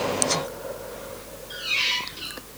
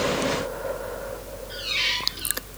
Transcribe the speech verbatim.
(no speech)